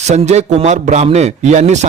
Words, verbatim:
संजय कुमार ब्राह्मणे यांनी